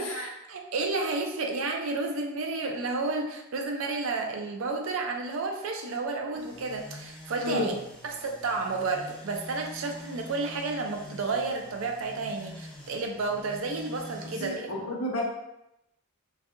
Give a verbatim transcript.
ايه اللي هيفرق يعني روز الماري اللي هو روز الماري ال- الباودر عن اللي هو الفريش اللي هو العود وكده. فقلت يعني مم. نفس الطعم برضه، بس انا اكتشفت ان كل حاجه لما بتتغير الطبيعه بتاعتها يعني تقلب باودر زي البصل كده. وخدي بالك